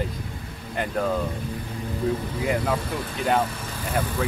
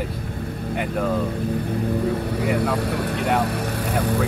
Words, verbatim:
And uh, we, we had an opportunity to get out and have a great